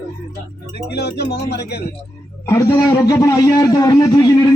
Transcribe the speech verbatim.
அடுத்ததாக ரொக்கப்பணம் ஐயாயிரத்து வரல தூக்கி